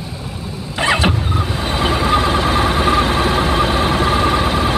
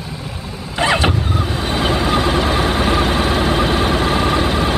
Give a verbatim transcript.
(no speech)